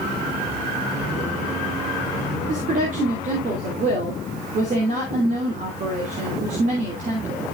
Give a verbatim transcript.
This production of Dimples at Will was a not unknown operation which many attempted.